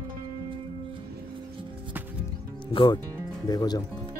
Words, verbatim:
Good. देखो jump.